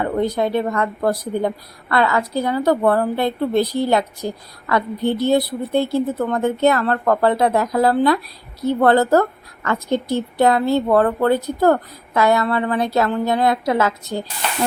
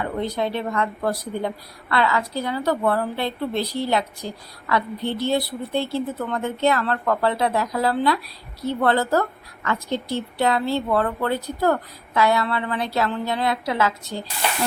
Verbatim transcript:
আর ওই সাইডে ভাত বসিয়ে দিলাম। আর আজকে জানো তো গরমটা একটু বেশিই লাগছে। আর ভিডিও শুরুতেই কিন্তু তোমাদেরকে আমার কপালটা দেখালাম না, কি বলো তো, আজকে টিপটা আমি বড় করেছি তো তাই আমার মানে কেমন যেন একটা লাগছে।